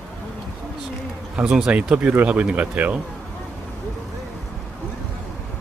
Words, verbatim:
방송사 인터뷰를 하고 있는 것 같아요.